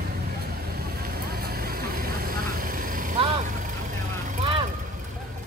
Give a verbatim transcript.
Bang, bang.